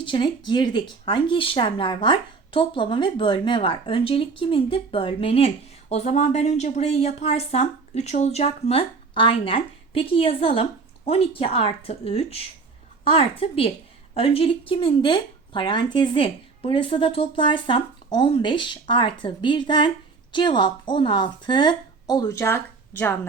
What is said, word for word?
içine girdik. Hangi işlemler var? Toplama ve bölme var. Öncelik kimindi? Bölmenin. O zaman ben önce burayı yaparsam üç olacak mı? Aynen. Peki yazalım. on iki artı üç artı bir. Öncelik kimindi? Parantezin. Burası da toplarsam on beş artı birden cevap on altı olacak canlar.